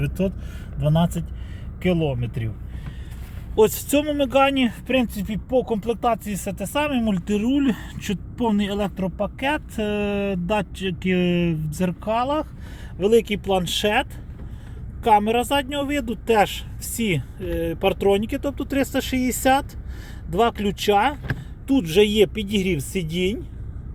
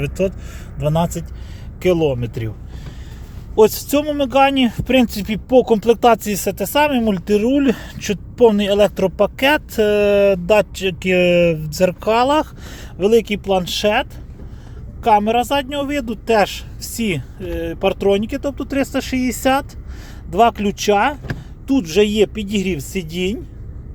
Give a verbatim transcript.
дев'ятсот дванадцять кілометрів. Ось в цьому Мегані, в принципі, по комплектації все те саме, мультируль, повний електропакет, датчики в дзеркалах, великий планшет, камера заднього виду, теж всі партроніки, тобто триста шістдесят, два ключа, тут вже є підігрів сидінь.